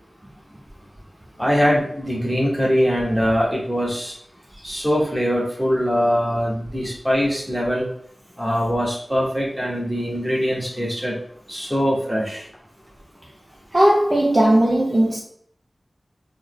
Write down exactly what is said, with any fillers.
I had the green curry and uh, it was so flavorful. Uh, the spice level uh, was perfect and the ingredients tasted so fresh. Have made tamarind in